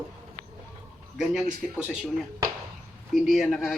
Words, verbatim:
Ganyang stiff posisyon niya. Hindi yan naka